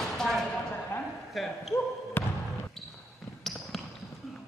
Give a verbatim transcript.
ten, ten. Woo.